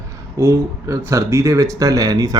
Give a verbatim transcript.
ਉਹ ਸਰਦੀ ਦੇ ਵਿੱਚ ਤਾਂ ਲੈ ਨਹੀਂ